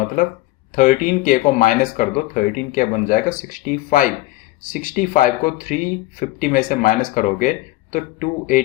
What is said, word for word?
मतलब थर्टीन के को माइनस कर दो, थर्टीन के बन जाएगा सिक्सटी फाइव। सिक्सटी फाइव को थ्री फिफ्टी में से माइनस करोगे तो टू एटी